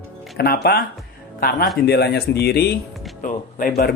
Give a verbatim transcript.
Kenapa? Karena jendelanya sendiri tuh lebar